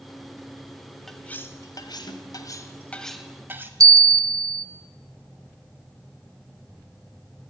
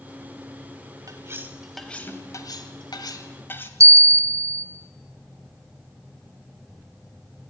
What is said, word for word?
(no speech)